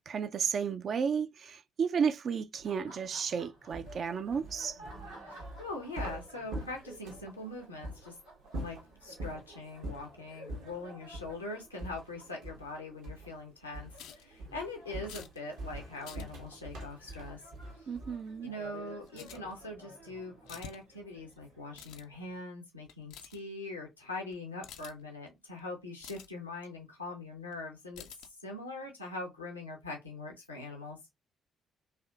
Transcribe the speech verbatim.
kind of the same way, even if we can't just shake like animals? Oh, yeah. So practicing simple movements, just like stretching, walking, rolling your shoulders, can help reset your body when you're feeling tense. And it is a bit like how animals shake off stress. Mm-hmm. You know, you can also just do quiet activities like washing your hands, making tea, or tidying up for a minute to help you shift your mind and calm your nerves. And it's similar to how grooming or pecking works for animals.